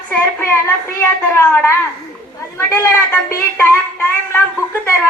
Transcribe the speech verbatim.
செருப்பு எல்லாம் ஃப்ரீயா தருவாங்கடா. அது மட்டும் இல்லடா தம்பி, டைம் டைம்லாம் புக்கு தருவாங்க.